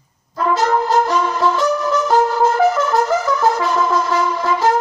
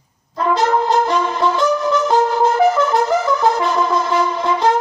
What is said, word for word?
(no speech)